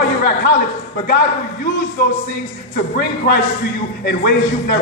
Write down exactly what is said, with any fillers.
You're at college, but God will use those things to bring Christ to you in ways you've never